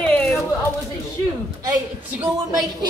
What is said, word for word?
I was a shoe. Hey, to go and make